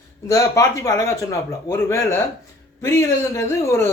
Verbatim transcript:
இந்த பார்த்திப அழகாக சொன்னாப்புல, ஒரு வேளை பிரிகிறதுன்றது ஒரு